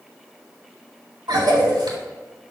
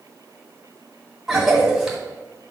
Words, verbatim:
(no speech)